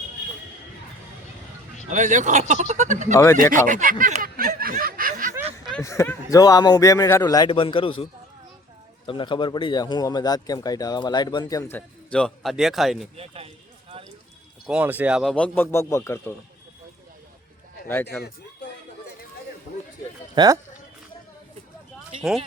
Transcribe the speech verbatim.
હવે દેખાડો હવે દેખાડો જો આમાં હું બે મિનિટ આટલું લાઇટ બંધ કરું છું તમને ખબર પડી જાય હું અમે દાંત કેમ કાઢ્યા આમાં લાઇટ બંધ કેમ થાય જો આ દેખાય નહીં કોણ છે આ બગ બગ બગ બગ કરતો લાઇટ ચાલુ હે હું